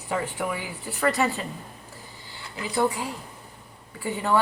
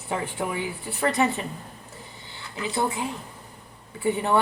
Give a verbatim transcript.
start stories just for attention. And it's okay. Because you know what?